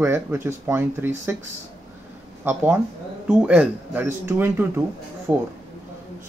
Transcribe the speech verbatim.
square, which is zero point three six, upon two L, that is two into two, four.